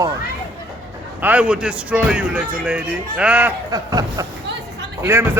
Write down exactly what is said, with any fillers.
I will destroy you, little lady.